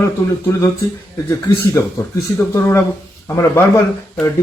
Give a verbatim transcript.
তুলে তুলে ধরছি যে কৃষি দপ্তর কৃষি দপ্তর ওরা আমরা বারবার